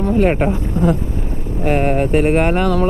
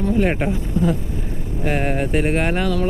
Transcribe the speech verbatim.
കേട്ടോ. തെലുങ്കാന നമ്മൾ